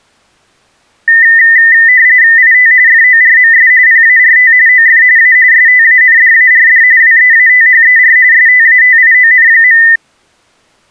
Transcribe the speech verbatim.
(no speech)